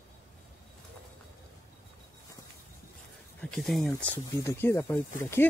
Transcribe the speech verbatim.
Aqui tem a subida aqui, dá pra ir por aqui.